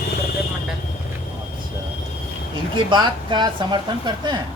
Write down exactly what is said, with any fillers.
मंडल। अच्छा, इनकी बात का समर्थन करते हैं?